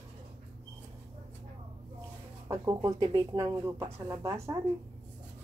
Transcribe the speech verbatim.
pagkukultivate ng lupa sa labasan.